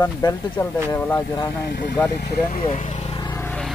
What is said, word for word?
Belt चल रहे हैं वाला जो है ना इनको गाड़ी छिड़ेंगे।